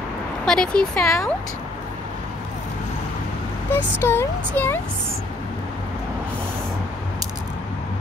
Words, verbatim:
What have you found? They're stones, yes?